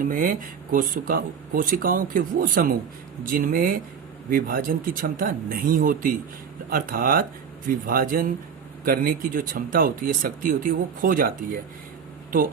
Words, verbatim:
में कोशिका कोशिकाओं के वो समूह जिनमें विभाजन की क्षमता नहीं होती, अर्थात विभाजन करने की जो क्षमता होती है, शक्ति होती है, वो खो जाती है। तो